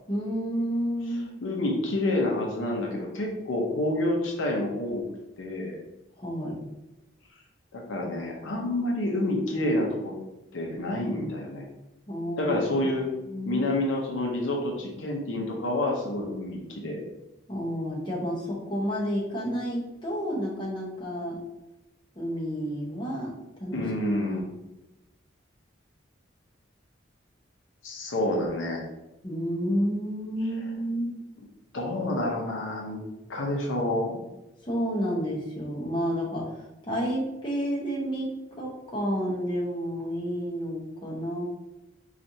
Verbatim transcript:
うーん。海綺麗なはずなんだけど、結構工業地帯も多くて、はい。だからね、あんまり海綺麗なところってないんだよね。あだからそういうー南のそのリゾート地、ケンティンとかはすごい海綺麗。あー、じゃあもうそこまで行かないとなかなか海はうー楽しめなん、い。そうだね。うーん。どうだろうな、みっかでしょそうなんですよ。まあだから台北でみっかかんでもいいのかな。